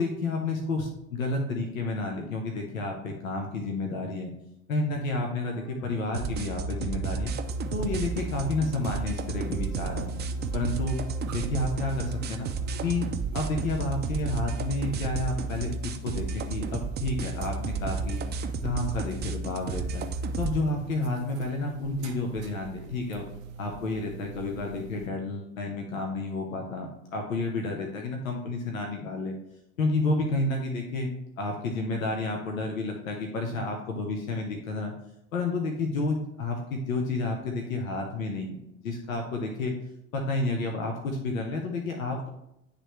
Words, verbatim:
देखिए आपने इसको उस गलत तरीके में ना लें, क्योंकि देखिए आप पे काम की ज़िम्मेदारी है। कहीं न कहीं आपने कहा देखिए परिवार की भी आप पे ज़िम्मेदारी है। तो ये देखिए काफ़ी ना सामान्य इस तरह के विचार हैं। परंतु देखिए आप क्या कर सकते हैं ना कि अब देखिए अब आपके हाथ में क्या है, आप पहले इसको देखें कि अब ठीक है आपने कहा कि काम का देखिए दबाव रहता है। तो अब जो आपके हाथ में पहले ना आप उन चीज़ों पे ध्यान दें। ठीक है, अब आपको ये रहता है कभी-कभार देखिए डेडलाइन में काम नहीं हो पाता। आपको ये भी डर रहता है कि ना कंपनी से ना निकाल लें। क्योंकि वो भी कहीं न कहीं देखिए आपकी ज़िम्मेदारी, आपको डर भी लगता है कि परेशा आपको भविष्य में दिक्कत ना। परंतु देखिए जो आपकी जो चीज़ आपके देखिए हाथ में नहीं है, जिसका आपको देखिए पता ही नहीं है कि अब आप कुछ भी कर लें, तो देखिए आप